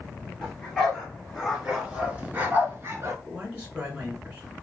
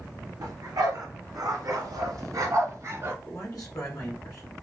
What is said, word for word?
But why describe my impression?